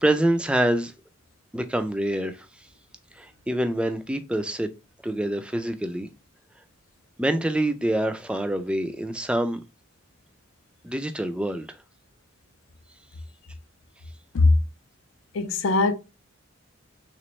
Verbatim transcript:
Presence has become rare. Even when people sit together physically, mentally they are far away in some digital world. Exact